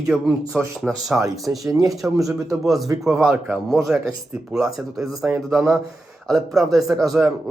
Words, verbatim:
Widziałbym coś na szali, w sensie nie chciałbym, żeby to była zwykła walka, może jakaś stypulacja tutaj zostanie dodana, ale prawda jest taka, że